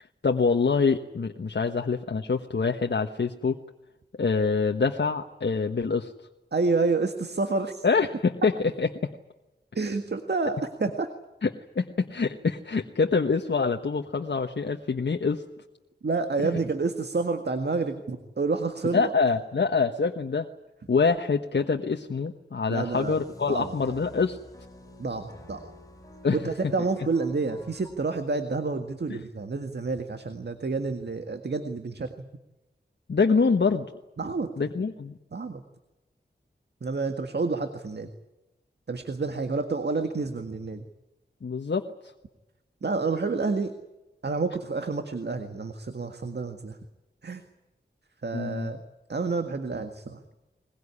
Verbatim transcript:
طب والله م- مش عايز احلف، انا شفت واحد على الفيسبوك آه، دفع آه، بالقسط. ايوه ايوه، قسط السفر. شفتها. كتب اسمه على طوبة بخمسة وعشرين ألف جنيه قسط. لا يا ابني، كان قسط السفر بتاع المغرب ورحنا خسرنا. لا لا، سيبك من ده. واحد كتب اسمه على لا الحجر ده اللي هو الأحمر ده عبط، قسط. ده عبط ده عبط. وانت هتلاقي ده عموما في كل الانديه، في ست راحت باعت ذهبها واديته لنادي الزمالك عشان تجنن تجدد لبن شرقي. ده جنون برضه. ده عبط، ده جنون. ده عبط. انما انت مش عضو حتى في النادي، انت مش كسبان حاجه ولا بتاع ولا ليك نسبه من النادي. بالظبط. لا انا بحب الاهلي. انا عموما كنت في اخر ماتش للاهلي لما خسرنا صن داونز ده. ف مم. انا من النوع اللي بحب الاهلي الصراحه.